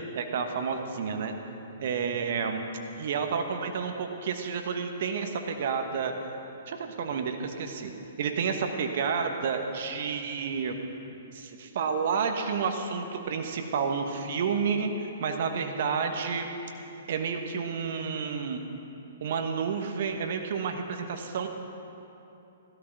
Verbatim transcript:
é aquela famosinha, né? É, e ela tava comentando um pouco que esse diretor ele tem essa pegada. Deixa eu até buscar o nome dele que eu esqueci. Ele tem essa pegada de falar de um assunto principal no filme, mas na verdade é meio que um, uma nuvem, é meio que uma representação